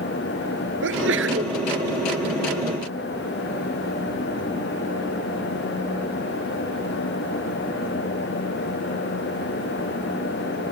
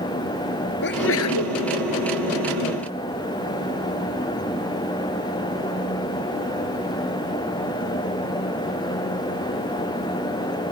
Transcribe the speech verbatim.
(no speech)